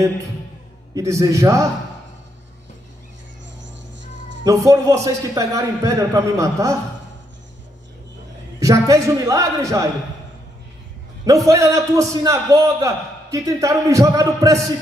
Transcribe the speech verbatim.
e desejar? Não foram vocês que pegaram em pedra para me matar? Já queres um milagre, Jairo? Não foi lá na tua sinagoga que tentaram me jogar do precipício?